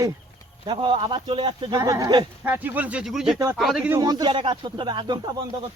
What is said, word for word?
দেখো আবার চলে যাচ্ছে। হ্যাঁ ঠিক বলেছি গুরুজি, আমাদের কিছু মন্ত্র কাজ করতে হবে, আগুনটা বন্ধ করতে